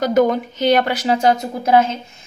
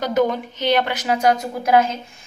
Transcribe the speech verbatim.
दोन हे या प्रश्नाचं अचूक उत्तर आहे.